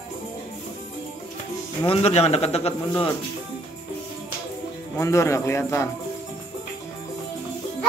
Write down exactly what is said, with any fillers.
Mundur, jangan dekat-dekat, mundur. Mundur, gak kelihatan.